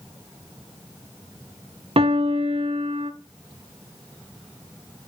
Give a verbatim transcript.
(no speech)